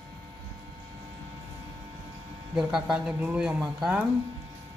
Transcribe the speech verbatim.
biar kakaknya dulu yang makan.